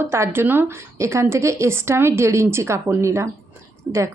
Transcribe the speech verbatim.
তার জন্য এখান থেকে এক্সট্রা আমি দেড় ইঞ্চি কাপড় নিলাম। দেখো